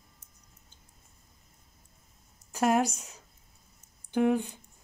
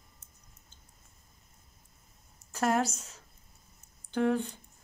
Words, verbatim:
ters, düz,